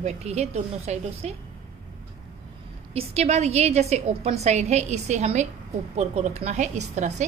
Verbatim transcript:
बैठी है दोनों साइडों से। इसके बाद ये जैसे ओपन साइड है, इसे हमें ऊपर को रखना है इस तरह से।